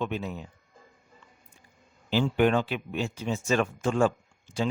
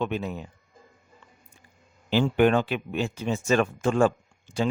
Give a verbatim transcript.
को भी नहीं है। इन पेड़ों के बीच में सिर्फ दुर्लभ